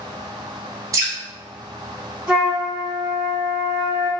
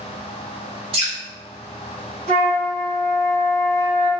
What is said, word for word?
(no speech)